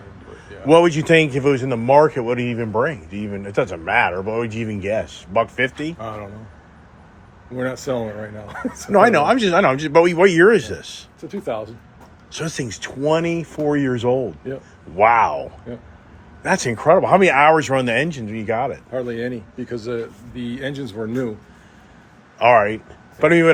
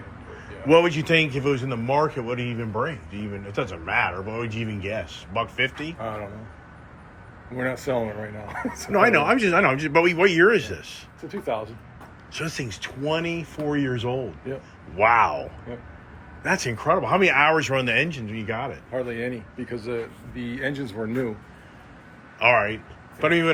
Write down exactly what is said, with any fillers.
What would you think if it was in the market? What do you even bring? Do you even? It doesn't matter. But what would you even guess? Buck fifty? I don't know. We're not selling it right now. No, I know. I'm just. I know. I'm just. But what year is this? It's a two thousand. So this thing's twenty-four years old. Yep. Wow. Yep. That's incredible. How many hours were on the engines when you got it? Hardly any, because uh, the engines were new. All right, but I mean.